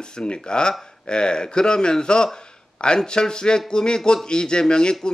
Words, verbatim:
않습니까? 예, 그러면서 안철수의 꿈이 곧 이재명의 꿈